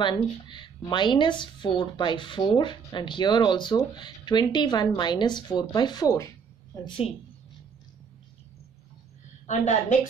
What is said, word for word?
one minus four by four, and here also twenty-one minus four by four. And see. And our next